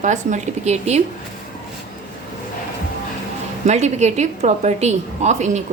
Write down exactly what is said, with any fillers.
pass multiplicative multiplicative property of inequality